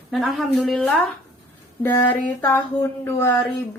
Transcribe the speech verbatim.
Dan alhamdulillah dari tahun dua ribu